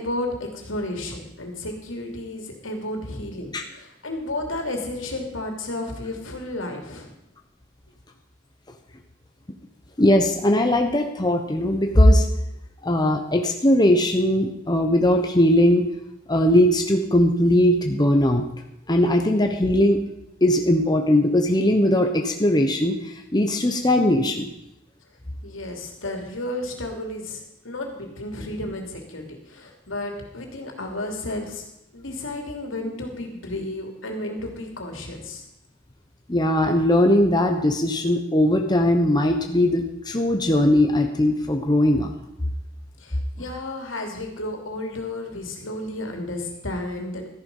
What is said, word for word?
about exploration and security is about healing, and both are essential parts of your full life. Yes, and I like that thought, you know, because uh, exploration uh, without healing uh, leads to complete burnout. And I think that healing is important because healing without exploration leads to stagnation. Yes, the real struggle is not between freedom and security, but within ourselves, deciding when to be brave and when to be cautious. Yeah, and learning that decision over time might be the true journey, I think, for growing up. Yeah, as we grow older, we slowly understand that